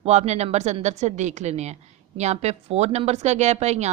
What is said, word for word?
वो आपने नंबर्स अंदर से देख लेने हैं। यहाँ पे फोर नंबर्स का गैप है, यहाँ